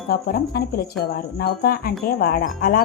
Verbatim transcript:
నౌకాపురం అని పిలిచేవారు. నౌక అంటే వాడ. అలా